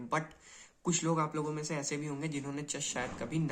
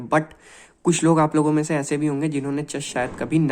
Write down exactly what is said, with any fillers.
but कुछ लोग आप लोगों में से ऐसे भी होंगे जिन्होंने चेस शायद कभी